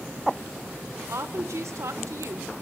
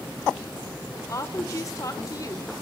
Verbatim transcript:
Awesome juice talk to you.